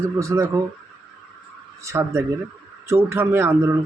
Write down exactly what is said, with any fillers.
প্রশ্ন দেখো সাত দাগের, চৌঠা মে আন্দোলন